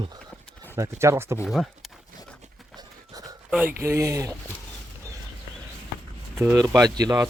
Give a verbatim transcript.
नाही तर चार वाजता बघू. हा ऐक तर बाजीला